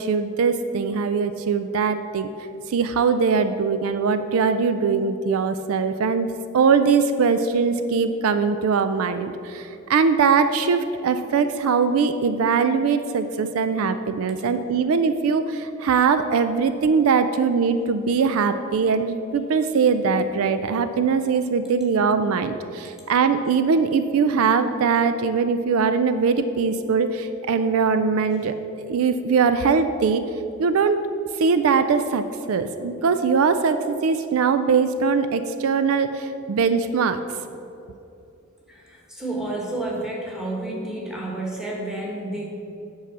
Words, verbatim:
achieved this thing? Have you achieved that thing? See how they are doing and what are you doing with yourself? And all these questions keep coming to our mind. And that shift affects how we evaluate success and happiness. And even if you have everything that you need to be happy, and people say that, right? Happiness is within your mind. And even if you have that, even if you are in a very peaceful environment, if you are healthy, you don't see that as success, because your success is now based on external benchmarks. So also affect how we treat ourselves when the